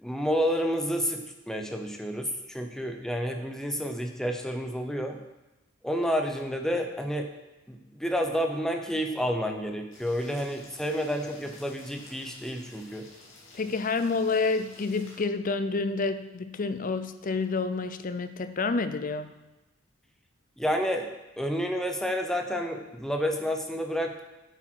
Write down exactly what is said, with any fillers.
Molalarımızı sık tutmaya çalışıyoruz. Çünkü yani hepimiz insanız, ihtiyaçlarımız oluyor. Onun haricinde de hani biraz daha bundan keyif alman gerekiyor. Öyle hani sevmeden çok yapılabilecek bir iş değil çünkü. Peki her molaya gidip geri döndüğünde bütün o steril olma işlemi tekrar mı ediliyor? Yani önlüğünü vesaire zaten lab esnasında bırak,